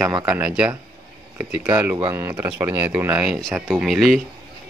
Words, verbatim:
samakan aja. Ketika lubang transfernya itu naik satu mili,